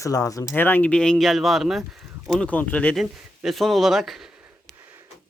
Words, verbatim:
lazım. Herhangi bir engel var mı? Onu kontrol edin. Ve son olarak